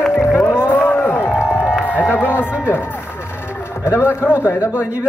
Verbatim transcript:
Это было супер. Это было круто, это было невероятно.